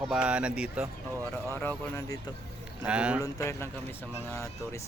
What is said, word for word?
Ako ba nandito? Oo, araw-araw ko nandito. Nag-volunteer lang kami sa mga tourist